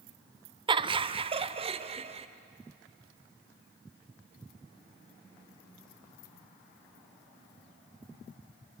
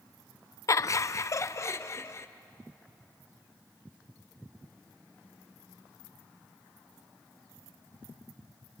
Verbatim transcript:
(no speech)